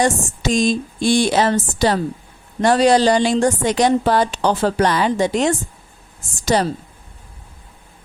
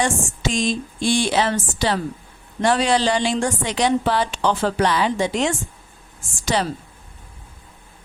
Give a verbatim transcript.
S T E M, stem. Now we are learning the second part of a plant, that is stem.